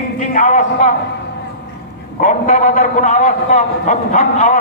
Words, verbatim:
আওয়াজ পাও, ঘন্টা বাজার কোন আওয়াজ পাও, ঝনঝন আওয়াজ